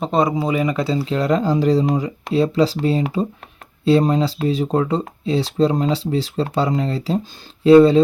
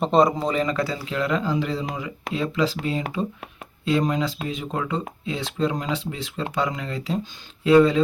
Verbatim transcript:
ಪಕ್ಕ ವರ್ಗಮೂಲ ಏನಕ್ಕೈತೆ ಅಂತ ಕೇಳ್ಯಾರ. ಅಂದರೆ ಇದು ನೋಡಿರಿ A plus B into A minus B is equal to A square minus B square ಫಾರ್ಮ್ನಾಗ ಐತಿ. A value